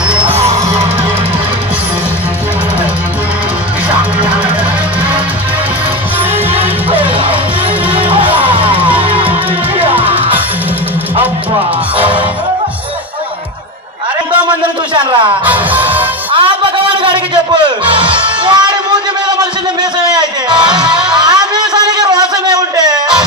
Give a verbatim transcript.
ఎంతో మందిని చూశాను రా. ఆ భగవాన్ గారికి చెప్పు, వాడి మూతి మీద మలిసింది మీసమే అయితే ఆ మీసానికి రోసమే ఉంటే